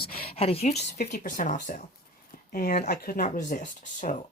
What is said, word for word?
had a huge fifty percent off sale, and I could not resist. So